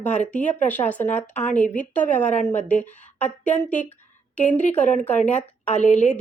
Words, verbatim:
भारतीय प्रशासनात आणि वित्त व्यवहारांमध्ये आत्यंतिक केंद्रीकरण करण्यात आलेले